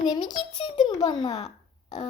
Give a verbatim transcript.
Ne mi getirdin bana? Ee,